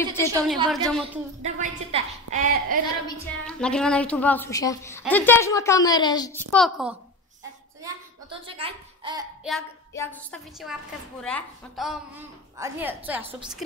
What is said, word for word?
To mnie bardzo motywuje. Dawajcie te. E, co robicie? Nagrywa na YouTube, odsuń się. Ty e, też ma kamerę, spoko. E, co nie? No to czekaj. E, jak, jak zostawicie łapkę w górę, no to... A nie, co ja? Subskrypcję.